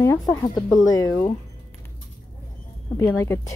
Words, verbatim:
We also have the blue. It'll be like a